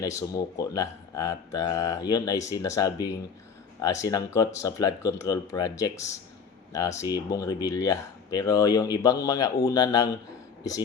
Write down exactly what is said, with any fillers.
ay sumuko na at uh, yun ay sinasabing uh, sinangkot sa flood control projects uh, si Bong Revilla. Pero yung ibang mga una ng